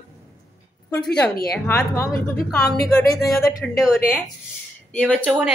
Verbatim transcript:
कुल्फी जम रही है, हाथ वहाँ बिल्कुल भी काम नहीं कर रहे, इतने ज्यादा ठंडे हो रहे हैं। ये बच्चों को